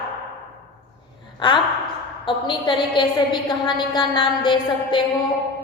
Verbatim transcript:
आप अपनी तरीके से भी कहानी का नाम दे सकते हो।